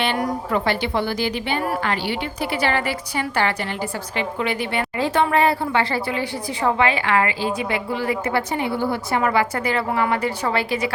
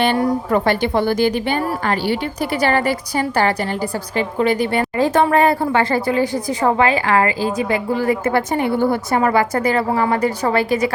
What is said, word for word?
প্রোফাইলটি follow দিয়ে দিবেন, আর YouTube থেকে যারা দেখছেন তারা চ্যানেলটি সাবস্ক্রাইব করে দিবেন। আর এই তো আমরা এখন বাসায় চলে এসেছি সবাই। আর এই যে ব্যাগগুলো দেখতে পাচ্ছেন, এগুলো হচ্ছে আমার বাচ্চাদের এবং আমাদের সবাইকে যে